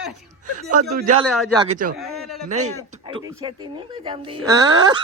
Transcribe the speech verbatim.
ਉਹ ਦੂਜਾ ਲਿਆ ਜੱਗ ਚੋਂ ਨਹੀਂ ਐਡੀ ਛੇਤੀ ਨਹੀਂ ਕੋਈ ਜਾਂਦੀ